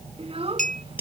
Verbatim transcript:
No.